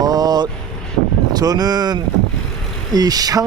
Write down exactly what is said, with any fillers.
어, 저는 이 샹